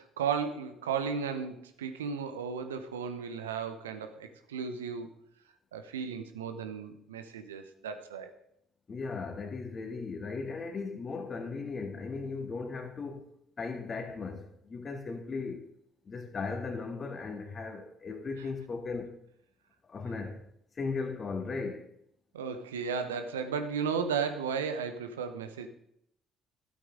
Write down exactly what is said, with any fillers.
call calling and speaking o- over the phone will have kind of exclusive uh, feelings more than messages. That's right. Yeah, that is very right, and it is more convenient. I mean, you don't have to type that much. You can simply just dial the number and have everything spoken on a single call, right? Okay, yeah, that's right. But you know that why I prefer message